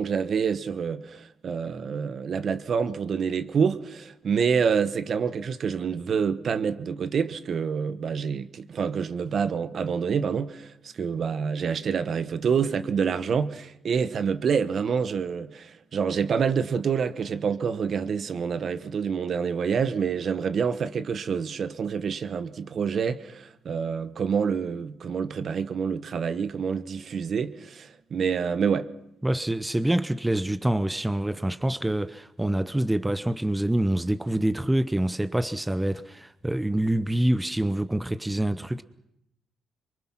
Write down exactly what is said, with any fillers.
j'avais sur, heu heu, la plateforme pour donner les cours. Mais heu, c'est clairement quelque chose que je ne veux pas mettre de côté parce que, bah, j'ai cl enfin, que je ne veux pas aban abandonner, pardon. Parce que, bah, j'ai acheté l'appareil photo, ça coûte de l'argent et ça me plaît vraiment. Je genre, j'ai pas mal de photos là que j'ai pas encore regardées sur mon appareil photo de mon dernier voyage, mais j'aimerais bien en faire quelque chose. Je suis en train de réfléchir à un petit projet, heu, comment le comment le préparer, comment le travailler, comment le diffuser. Mais heu, mais ouais. Bah, c'est c'est bien que tu te laisses du temps aussi en vrai. Enfin, je pense que on a tous des passions qui nous animent, on se découvre des trucs et on sait pas si ça va être, heu, une lubie ou si on veut concrétiser un truc.